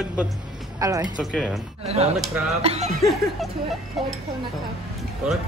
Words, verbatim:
but it's okay. On the crab.